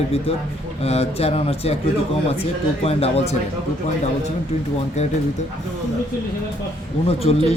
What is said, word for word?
ভিতর চার আনার চেয়ে একটু কম আছে, two point double seven two point double seven twenty one ক্যারেটের ভিতর উনচল্লিশ